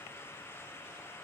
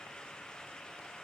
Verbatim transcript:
(no speech)